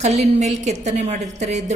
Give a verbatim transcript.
ಕಲ್ಲಿನ ಮೇಲೆ ಕೆತ್ತನೆ ಮಾಡಿರ್ತಾರೆ.